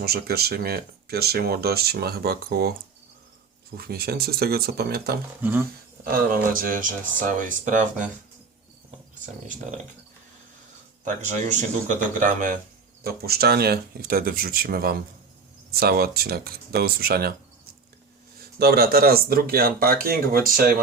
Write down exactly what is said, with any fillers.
Może pierwszej, pierwszej młodości ma chyba około dwóch miesięcy, z tego co pamiętam. Mhm. Ale mam nadzieję, że jest cały i sprawny. Chcę mieć na rękę. Także już niedługo dogramy dopuszczanie i wtedy wrzucimy Wam cały odcinek. Do usłyszenia. Dobra, teraz drugi unpacking, bo dzisiaj